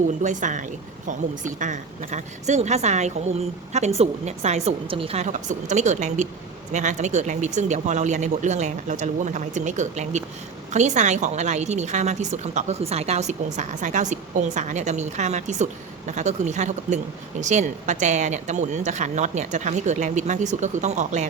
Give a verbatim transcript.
คูณด้วยไซน์ของมุมซีตานะคะซึ่งถ้าไซน์ของมุมถ้าเป็นศูนย์เนี่ยไซน์ศูนย์จะมีค่าเท่ากับศูนย์จะไม่เกิดแรงบิดใช่ไหมคะจะไม่เกิดแรงบิดซึ่งเดี๋ยวพอเราเรียนในบทเรื่องแรงเราจะรู้ว่ามันทำไมจึงไม่เกิดแรงบิดคราวนี้ไซน์ของอะไรที่มีค่ามากที่สุดคำตอบก็คือไซน์เก้าสิบองศาไซน์เก้าสิบองศาเนี่ยจะมีค่ามากที่สุดนะคะก็คือมีค่าเท่ากับหนึ่งอย่างเช่นประแจเนี่ยจะหมุนจะขันน็อตเนี่ยจะทำให้เกิดแรงบิดมากที่สุดก็คือต้องออกแรง